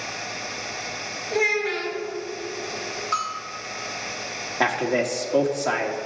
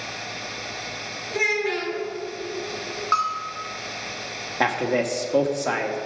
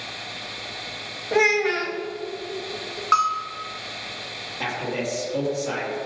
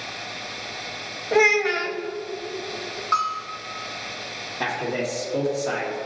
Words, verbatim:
After this, both sides